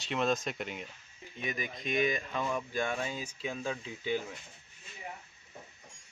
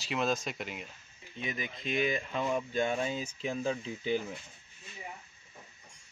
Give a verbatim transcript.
की मदद से करेंगे। ये देखिए हम अब जा रहे हैं इसके अंदर डिटेल में।